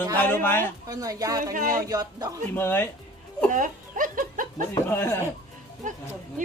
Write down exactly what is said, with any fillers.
ใครรู้ไหมก็หน่อยยาแต่เงี้ยหยดดอกอีเมยเหมือนอีเมย